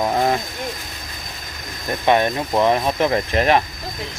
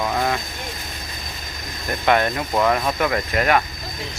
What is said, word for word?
à sẽ phải nó bỏ họ tôi phải chế ra